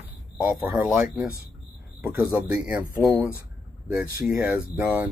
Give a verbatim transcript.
off of her likeness because of the influence that she has done